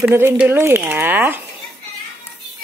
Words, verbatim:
Benerin dulu ya.